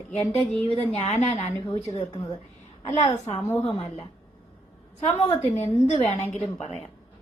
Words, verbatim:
എൻ്റെ ജീവിതം ഞാനാണ് അനുഭവിച്ചു തീർക്കുന്നത്, അല്ലാതെ സമൂഹമല്ല. സമൂഹത്തിന് എന്ത് വേണമെങ്കിലും പറയാം.